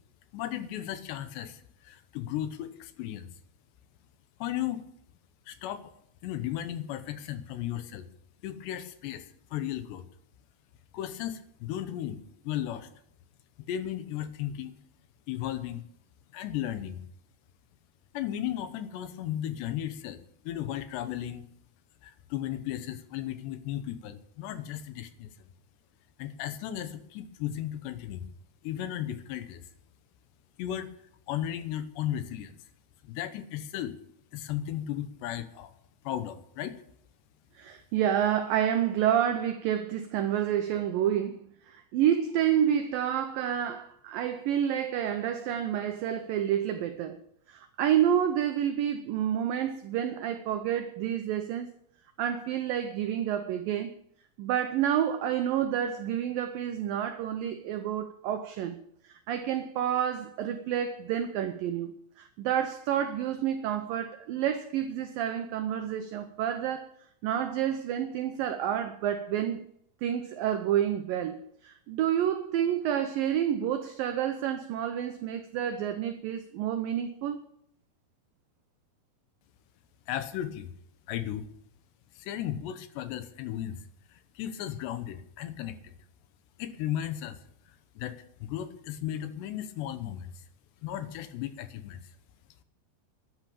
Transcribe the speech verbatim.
but it gives us chances to grow through experience. When you stop, you know, demanding perfection from yourself, you create space for real growth. Questions don't mean you are lost. They mean you are thinking, evolving, and learning. And meaning often comes from the journey itself, you know, while traveling to many places, while meeting with new people, not just the destination. And as long as you keep choosing to continue, even on difficult days, you are honoring your own resilience. So that in itself is something to be proud of, proud of, right? Yeah, I am glad we kept this conversation going. Each time we talk, uh, I feel like I understand myself a little better. I know there will be moments when I forget these lessons and feel like giving up again. But now I know that giving up is not only about option. I can pause, reflect, then continue. That thought gives me comfort. Let's keep this having conversation further, not just when things are hard, but when things are going well. Do you think uh, sharing both struggles and small wins makes the journey feels more meaningful? Absolutely, I do. Sharing both struggles and wins keeps us grounded and connected. It reminds us that growth is made of many small moments, not just big achievements.